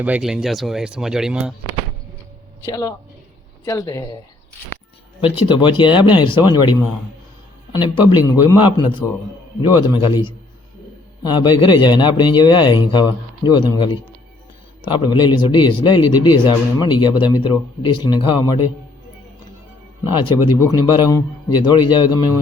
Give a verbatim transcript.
bike लेने जासूँ समाजवाड़ीમાં ચાલો ચાલતે હે પછી તો પહોંચી આવ્યા આપણે સમાજવાડીમાં અને પબ્લિકનું કોઈ માપ નતો જુઓ તમે ખાલી હા ભાઈ ઘરે જાય ને આપણે જે આવ્યા અહીં ખાવા જુઓ તમે ખાલી તો આપણે લઈ લીધું ડીશ લઈ લીધી ડીશ આપણે મંડી ગયા બધા મિત્રો ડીશ લઈને ખાવા માટે ના છે બધી ભૂખની બારા હું જે દોડી જાય ગમે